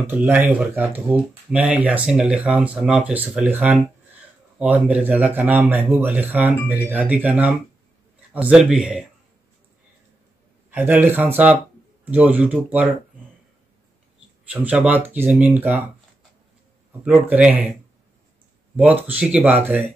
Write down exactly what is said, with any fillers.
रहमतुल्लाहि व बरकातुहू। मैं यासीन अली ख़ान सन्नाब यूसुफ अली ख़ान और मेरे दादा का नाम महबूब अली ख़ान, मेरी दादी का नाम अफजल भी है। हैदर अली ख़ान साहब जो यूट्यूब पर शमशाबाद की ज़मीन का अपलोड करे हैं, बहुत खुशी की बात है